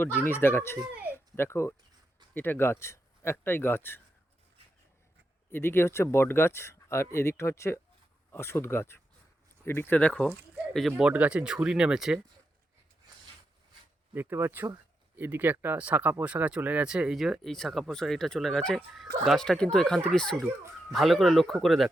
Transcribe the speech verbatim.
জিনিস দেখাচ্ছি, দেখো এটা গাছ, একটাই গাছ, এদিকে হচ্ছে বট গাছ আর এদিকটা হচ্ছে অশ্বত্থ গাছ। এদিকটা দেখো এই যে বট গাছের ঝুরি নেমেছে, দেখতে পাচ্ছ, এদিকে একটা শাখা পোশাখা চলে গেছে, এই যে এই শাখা পোশাখা এটা চলে গেছে, গাছটা কিন্তু এখান থেকে শুরু, ভালো করে লক্ষ্য করে দেখ।